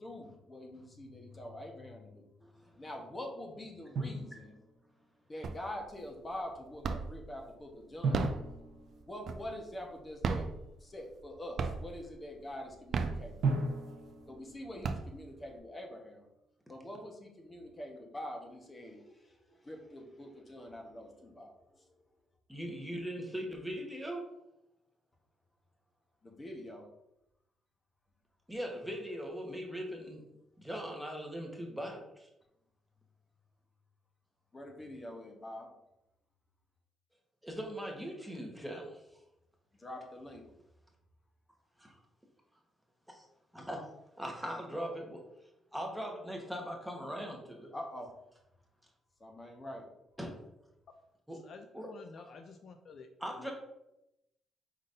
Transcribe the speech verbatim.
through what we see that he told Abraham to do. Now, what will be the reason that God tells Bob to we're going to rip out the book of John? What, what example does that set for us? What is it that God is communicating? So we see what he's communicating with Abraham, but what was he communicating with Bob when he said, rip the book of John out of those two Bibles? You you didn't see the video? The video? Yeah, the video with me ripping John out of them two Bibles. Where the video is, Bob? It's on my YouTube channel. Drop the link. I'll drop it. I'll drop it next time I come around to it. Uh-oh. Something ain't right. Well, I just want to know. I just want to know that. I'm dro-